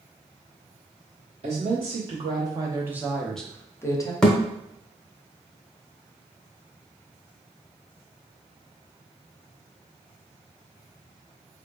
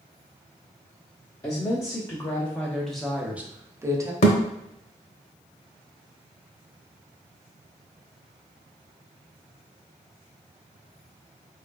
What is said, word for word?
As men seek to gratify their desires, they attempt